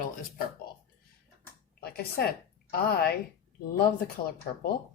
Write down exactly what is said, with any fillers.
is purple. Like I said, I love the color purple.